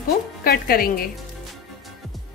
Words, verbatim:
को कट करेंगे।